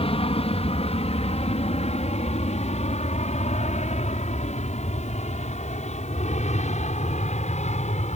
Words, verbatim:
(no speech)